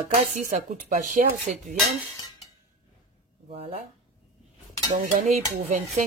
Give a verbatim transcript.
Kasi, ça coûte pas cher cette viande. Voilà. Donc j'en ai eu pour vingt-cinq